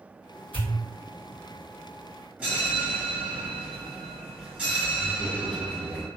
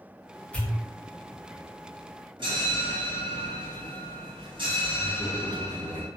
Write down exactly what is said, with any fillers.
(no speech)